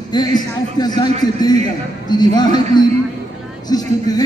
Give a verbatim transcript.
Er ist auf der Seite derer, die die Wahrheit lieben, sich für